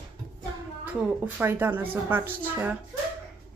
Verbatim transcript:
Tu ufajdane, zobaczcie.